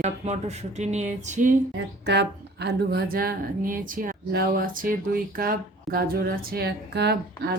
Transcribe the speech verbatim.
cup মটরশুঁটি নিয়েছি, এক কাপ আলু ভাজা নিয়েছি, লাউ আছে দুই কাপ, গাজর আছে এক কাপ, আর